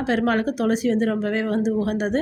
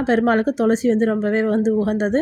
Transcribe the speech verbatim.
பெருமாளுக்கு துளசி வந்து ரொம்பவே வந்து உகந்தது.